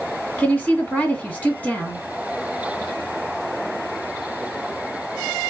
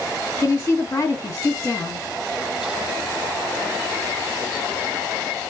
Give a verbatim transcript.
Can you see the bride if you stoop down?